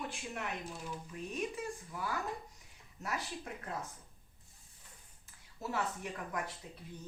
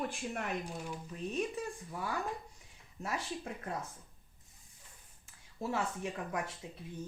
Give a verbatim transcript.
Починаємо робити з вами наші прикраси. У нас є, як бачите, квіти.